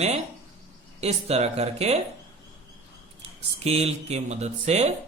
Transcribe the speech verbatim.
में इस तरह करके स्केल के मदद से